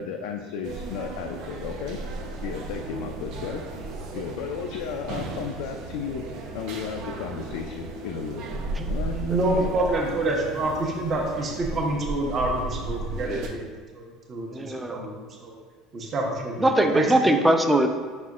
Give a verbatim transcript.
The answer is not adequate, okay? Yeah, thank you, Marcus, right? Yeah, but also I'll come back to you and we'll have the conversation in a little. Right? No problem, Kodesh. I appreciate that. He's still coming to our rooms to get it, to, to, to yeah. So we still appreciate it. Nothing, there's nothing personal.